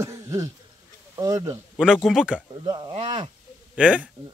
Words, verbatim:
Ona. Unakumbuka? Ah. Eh?